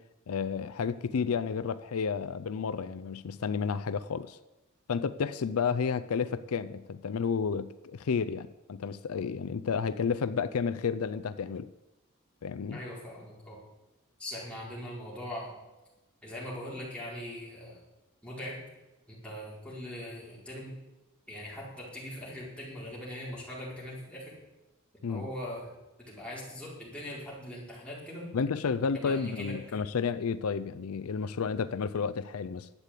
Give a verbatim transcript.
آه، حاجات كتير يعني غير ربحية بالمرة، يعني مش مستني منها حاجة خالص. فانت بتحسب بقى هي هتكلفك كام، انت بتعمله خير يعني، انت مست... يعني انت هيكلفك بقى كام الخير ده اللي انت هتعمله، فاهمني؟ ايوه فاهمك اه. بس احنا عندنا الموضوع زي ما بقول لك يعني آه، متعب. انت كل ترم، يعني حتى بتيجي في اخر الترم غالبا، يعني المشروع ده بيتعمل في الاخر، ان مم. هو بتبقى عايز تزق الدنيا لحد الامتحانات كده. طب انت شغال طيب كمان يجي في لك. مشاريع ايه طيب؟ يعني ايه المشروع اللي انت بتعمله في الوقت الحالي مثلا؟